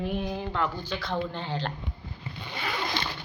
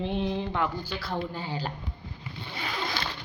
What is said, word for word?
बाबूचं खाऊ न्यायला.